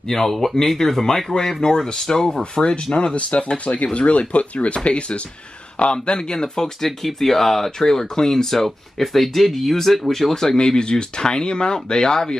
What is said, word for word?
you know, neither the microwave nor the stove or fridge, none of this stuff looks like it was really put through its paces. Um, then again, the folks did keep the uh, trailer clean, so if they did use it, which it looks like maybe is used tiny amount, they obviously